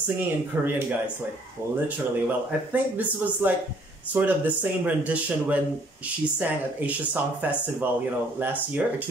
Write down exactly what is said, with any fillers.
Singing in Korean, guys, like literally. Well, I think this was like sort of the same rendition when she sang at Asia Song Festival, you know, last year or two